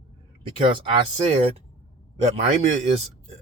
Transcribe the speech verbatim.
because I said that Miami is